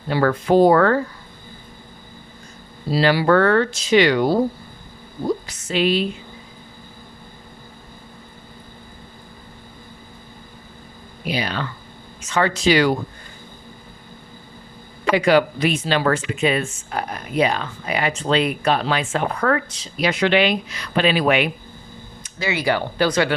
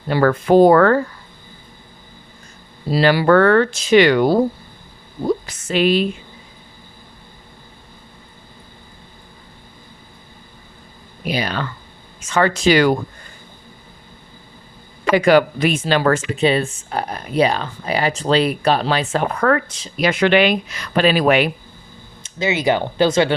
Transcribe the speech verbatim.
number four, number two, whoopsie, yeah, it's hard to pick up these numbers because, uh, yeah, I actually got myself hurt yesterday, but anyway, there you go, those are the